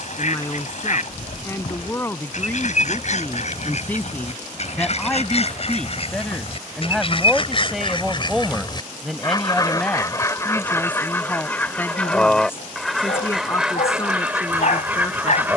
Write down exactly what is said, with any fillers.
in my own self, and the world agrees with me in thinking that I do speak better and have more to say about Homer than any other man. We rejoice in the hope that he wants, uh, since we have offered so much in your birth for him.